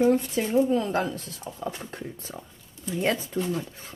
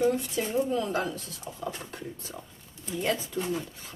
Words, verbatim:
fünfzehn Minuten und dann ist es auch abgekühlt. So, und jetzt tun wir das.